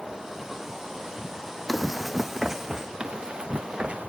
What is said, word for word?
(no speech)